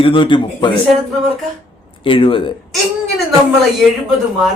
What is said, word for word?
ഇരുന്നൂറ്റി മുപ്പത് എഴുപത്. എങ്ങനെ നമ്മളെ എഴുപത്